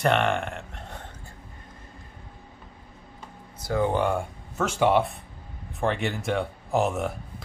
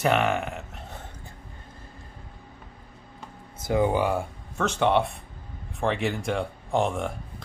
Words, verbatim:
time. So uh, first off, before I get into all the